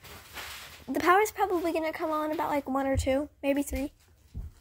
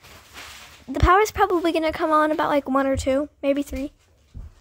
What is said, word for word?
The power's probably going to come on about like one or two, maybe three.